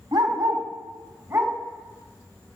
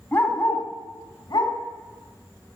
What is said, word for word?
(no speech)